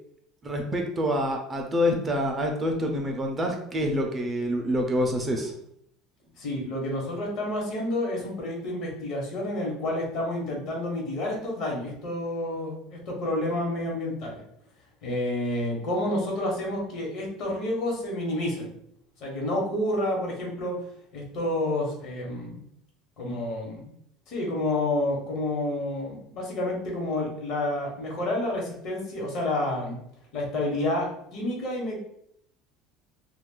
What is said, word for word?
respecto a, a toda esta, a todo esto que me contás, ¿qué es lo que, lo que vos haces? Sí, lo que nosotros estamos haciendo es un proyecto de investigación en el cual estamos intentando mitigar estos daños, estos, estos problemas medioambientales. Eh, ¿Cómo nosotros hacemos que estos riesgos se minimicen? O sea, que no ocurra, por ejemplo, estos, eh, como, sí, como, como, básicamente como la, mejorar la resistencia, o sea, la, la estabilidad química y mecánica